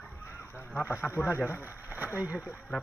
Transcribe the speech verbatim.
Apa sabun aja kan? Berapa?